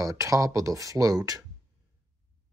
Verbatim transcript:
uh, top of the float